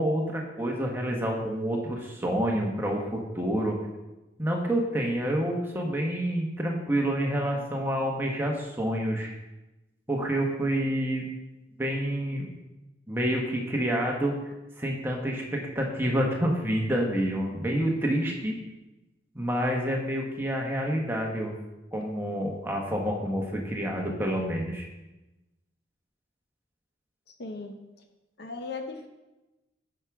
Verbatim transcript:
outra coisa ou realizar algum outro sonho para o futuro. Não que eu tenha, eu sou bem tranquilo em relação a almejar sonhos, porque eu fui bem meio que criado sem tanta expectativa da vida mesmo. Meio triste, mas é meio que a realidade, eu- como a forma como eu fui criado, pelo menos. Sim. Aí é